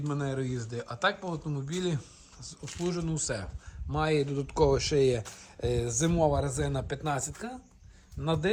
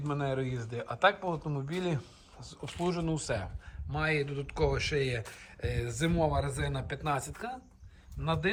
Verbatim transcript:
манеру їзди. А так по автомобілі обслужено все. Має додатково ще є зимова резина п'ятнадцятка.